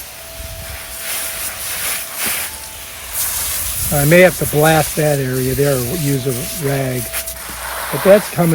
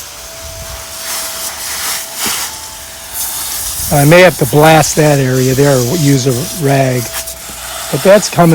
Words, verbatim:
I may have to blast that area there or use a rag, but that's coming.